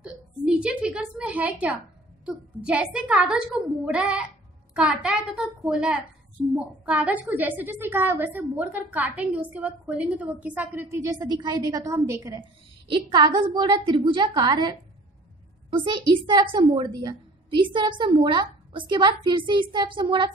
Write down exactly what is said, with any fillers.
तो नीचे फिगर्स में है क्या, तो जैसे कागज को मोड़ा है, काटा है तथा खोला है, कागज को जैसे जैसे कहा है वैसे मोड़ कर काटेंगे, उसके बाद खोलेंगे तो वो किस आकृति जैसा दिखाई देगा। तो हम देख रहे हैं एक कागज बोल रहा है त्रिभुजाकार है, उसे इस तरफ से मोड़ दिया, तो इस तरफ से मोड़ा, उसके बाद फिर से इस तरफ से मोड़ा,